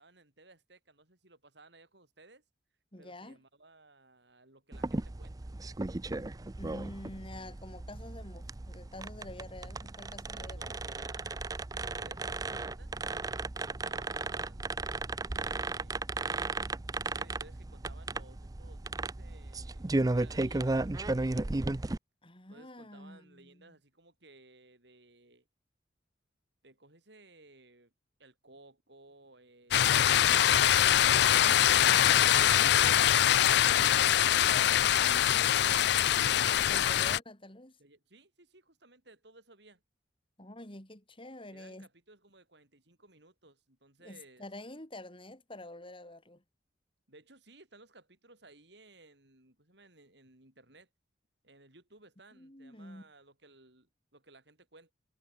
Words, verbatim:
en T V Azteca, no sé si lo pasaban allá con ustedes, pero ¿ya? Se llamaba Lo que la gente cuenta. Squeaky Chair. Well. Mm, como casos de, de casos de la vida real. Casos de la vida real. Do another take of that and try to get it even. Entonces contaban leyendas así como que de de cómo se dice el coco, eh... tal vez. Sí, sí, sí, justamente de todo eso había. Oye, qué chévere. El capítulo es como de cuarenta y cinco minutos, entonces... ¿Estará en internet para volver a verlo? De hecho, sí, están los capítulos ahí en, ¿cómo se llama? En, en internet. En el YouTube están, mm. Se llama lo que, el, lo que la gente cuenta.